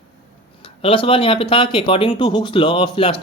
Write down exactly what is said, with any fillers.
अगला सवाल यहाँ पे था कि according to Hooke's law of